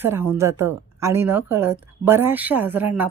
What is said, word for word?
राहून जातं आणि न कळत बऱ्याचशा आजारांना